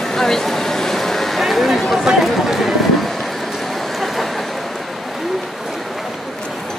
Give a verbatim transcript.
Ah oui. Oui, c'est pour ça que je